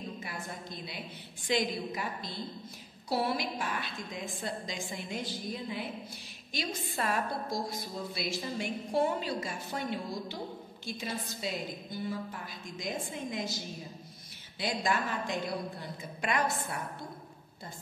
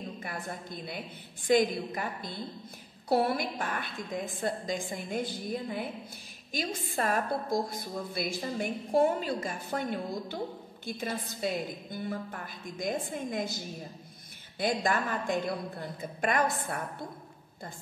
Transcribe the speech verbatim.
no caso aqui, né, seria o capim, come parte dessa, dessa energia, né? E o sapo, por sua vez, também come o gafanhoto, que transfere uma parte dessa energia, né, da matéria orgânica para o sapo, tá